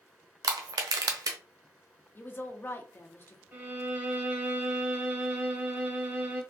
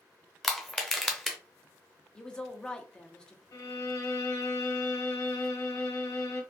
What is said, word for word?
You was all right there, Mister